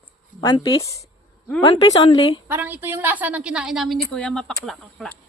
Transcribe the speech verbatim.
One piece? Mm. One piece only? Parang ito yung lasa ng kinain namin ni Kuya, mapaklak-klak.